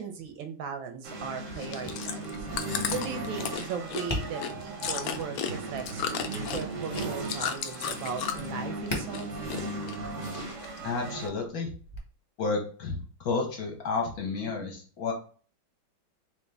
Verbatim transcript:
and balance are prioritized. So do you think the way that people work reflects their cultural values about life itself? Absolutely. Work culture often mirrors what